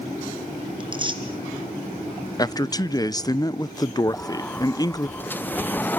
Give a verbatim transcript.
After two days, they met with the Dorothy, an English...